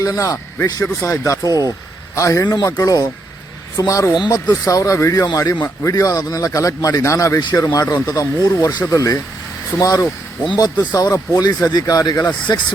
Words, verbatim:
ಇಲ್ಲಿನ ವೇಶ್ಯರು ಸಹ ಇದ್ದಾರೆ. ಸೊ ಆ ಹೆಣ್ಣು ಮಕ್ಕಳು ಸುಮಾರು ಒಂಬತ್ತು ಸಾವಿರ ವಿಡಿಯೋ ಮಾಡಿ ವಿಡಿಯೋ ಅದನ್ನೆಲ್ಲ ಕಲೆಕ್ಟ್ ಮಾಡಿ ನಾನಾ ವೇಶ್ಯರು ಮಾಡಿರುವಂಥದ್ದು ಮೂರು ವರ್ಷದಲ್ಲಿ ಸುಮಾರು ಒಂಬತ್ತು ಸಾವಿರ ಪೊಲೀಸ್ ಅಧಿಕಾರಿಗಳ ಸೆಕ್ಸ್